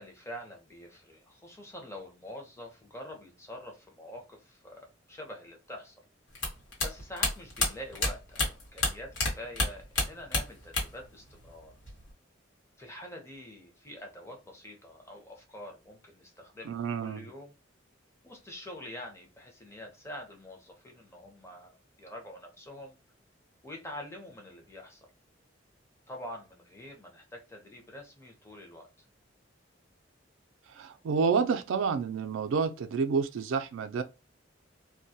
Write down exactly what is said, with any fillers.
يعني فعلا بيفرق، خصوصا لو الموظف جرب يتصرف في مواقف آه، شبه اللي بتحصل. بس ساعات مش بنلاقي وقت أو إمكانيات كفاية إننا نعمل تدريبات باستمرار. في الحالة دي في أدوات بسيطة أو أفكار ممكن نستخدمها كل إمم. يوم وسط الشغل، يعني بحيث إن هي تساعد الموظفين إن هم يراجعوا نفسهم ويتعلموا من اللي بيحصل، طبعا من غير ما نحتاج تدريب رسمي طول الوقت. وهو واضح طبعًا إن موضوع التدريب وسط الزحمة ده